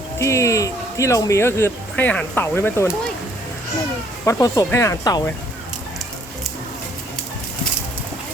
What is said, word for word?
ที่ที่เรามีก็คือให้อาหารเต่าใช่ไหมตูนวัดโพธิ์ศพให้อาหารเต่าไง